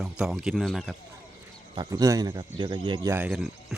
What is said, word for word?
ลองตองกินนะครับปักเนื่อยนะครับเดี๋ยวก็แยกย้ายกัน